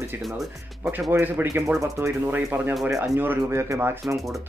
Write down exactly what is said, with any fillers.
വെച്ചിരുന്നത്. പക്ഷേ പോലീസ് പിടിക്കുമ്പോൾ പത്തോ ഇരുന്നൂറോ ഈ പറഞ്ഞ പോലെ അഞ്ഞൂറ് രൂപയൊക്കെ മാക്സിമം കൊടുത്ത്